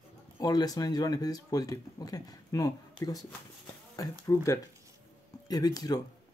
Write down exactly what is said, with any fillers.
or less than zero and f is positive. Okay, no, because I have proved that f is zero